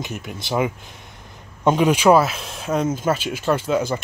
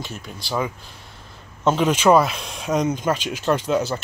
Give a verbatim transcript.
keeping. So I'm going to try and match it as close to that as I